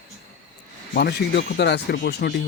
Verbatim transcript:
মানসিক দক্ষতার আজকের প্রশ্নটি